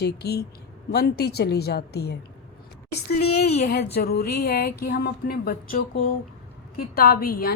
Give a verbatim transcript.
की बनती चली जाती है। इसलिए यह ज़रूरी है कि हम अपने बच्चों को किताबी